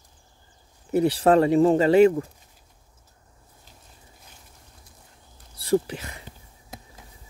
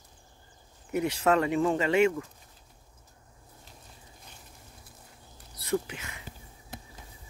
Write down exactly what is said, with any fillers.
Eles falam limão galego. Super.